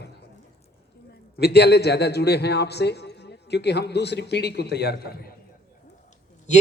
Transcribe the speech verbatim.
विद्यालय ज्यादा जुड़े हैं आपसे, क्योंकि हम दूसरी पीढ़ी को तैयार कर रहे हैं।